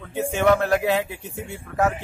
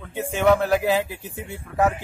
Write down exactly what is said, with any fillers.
उनकी सेवा में लगे हैं कि किसी भी प्रकार की